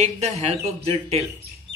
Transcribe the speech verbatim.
Take the help of their tail.